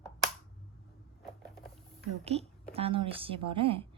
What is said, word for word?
여기 나노 리시버를